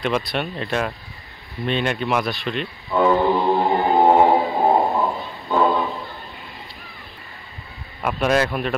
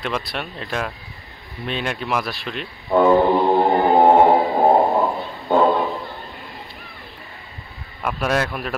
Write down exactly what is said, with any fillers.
দেখতে পাচ্ছেন এটা মেইন আর কি মাজার শরীফ। আপনারা এখন যেটা